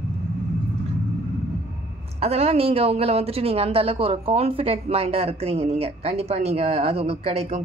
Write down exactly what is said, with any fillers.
அதெல்லாம் நீங்கள் உங்களை வந்துட்டு நீங்கள் அந்த அளவுக்கு ஒரு கான்ஃபிடென்ட் மைண்டாக இருக்கிறீங்க. நீங்கள் கண்டிப்பாக நீங்கள் அது உங்களுக்கு கிடைக்கும்